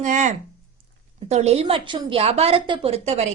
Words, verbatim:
தொழில் மற்றும் வியாபாரத்தை பொறுத்தவரை